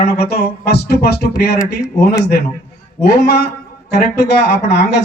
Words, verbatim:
first first પ્રિયોરિટી onus દેનો ઓમાં correct గా આપણે આંગા